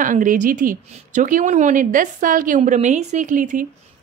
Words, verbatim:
अंग्रेजी थी जो कि उन्होंने दस साल की उम्र में ही सीख ली थी।